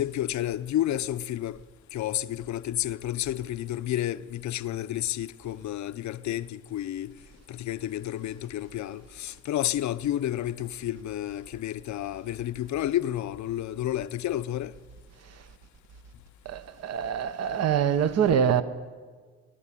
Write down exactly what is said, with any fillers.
esempio, cioè, Dune è un film che ho seguito con attenzione, però di solito prima di dormire mi piace guardare delle sitcom eh, divertenti in cui praticamente mi addormento piano piano. Però sì, no, Dune è veramente un film eh, che merita, merita di più, però il libro no, non, l- non l'ho letto. Chi è l'autore? Eh, l'autore è